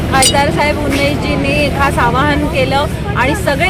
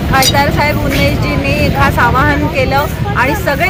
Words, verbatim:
खासदार साहेब उन्मेषजींनी खास आवाहन केलं आणि सगळे